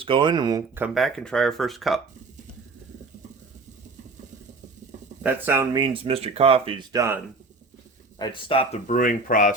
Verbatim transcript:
going and we'll come back and try our first cup. That sound means Mister Coffee's done. I'd stop the brewing process